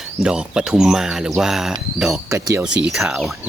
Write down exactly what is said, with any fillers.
ดอกปทุมมาหรือว่าดอกกระเจียวสีขาว